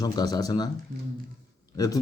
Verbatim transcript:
সংখ্যা আছে না?